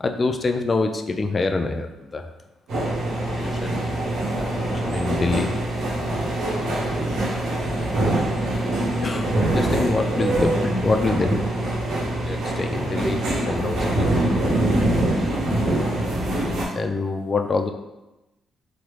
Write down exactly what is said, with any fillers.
At those times, now it's getting higher and higher. The pollution in Delhi. Just think, what will the, what will they do? They're staying in Delhi and now, and what all the